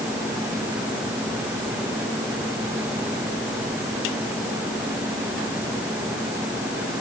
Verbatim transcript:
(no speech)